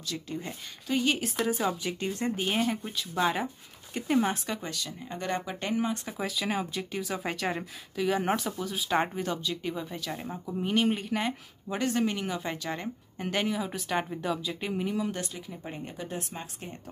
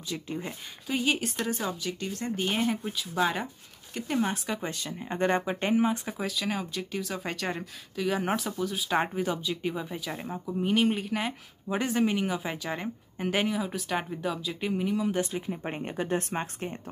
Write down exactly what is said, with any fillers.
Objective है। तो ये इस तरह से ऑब्जेक्टिव्स हैं, दिए हैं कुछ बारह। कितने मार्क्स का क्वेश्चन है? अगर आपका टेन मार्क्स का क्वेश्चन है ऑब्जेक्टिव्स ऑफ एचआरएम, तो you are not suppose to start with objective of HRM. आपको मीनिंग लिखना है, what is the meaning of HRM, and then you have to start with the objective. Minimum दस लिखने पड़ेंगे अगर दस मार्क्स के हैं तो।